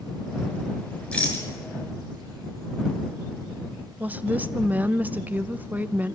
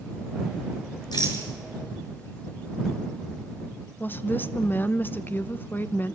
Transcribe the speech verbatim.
Was this the man Mister Gilverthwaite meant